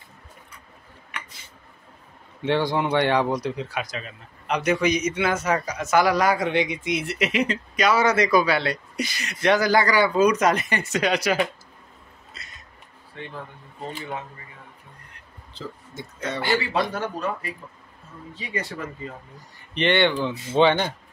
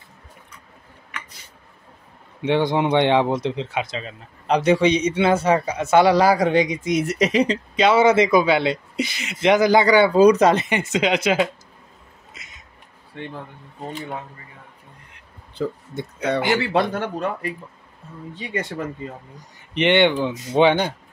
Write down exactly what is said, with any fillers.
देखो सोनू भाई आप बोलते फिर खर्चा करना। अब देखो ये इतना सा साला लाख रुपए की चीज क्या हो रहा देखो पहले जैसे लग रहा है फूट साले से अच्छा सही बात है फोन भी लाख रुपए का जो दिखता है ये भी बंद था ना पूरा एक ये कैसे बंद किया आपने? ये वो है ना